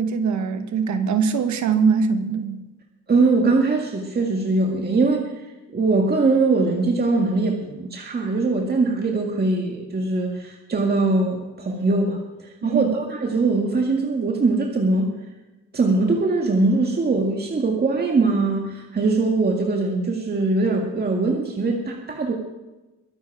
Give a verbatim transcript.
这个就是感到受伤啊什么的？嗯，我刚开始确实是有一点，因为我个人认为我人际交往能力也不差，就是我在哪里都可以就是交到朋友嘛。然后我到那里之后，我就发现这我怎么这怎么怎么都不能融入，是我性格怪吗？还是说我这个人就是有点儿有点儿问题？因为大大多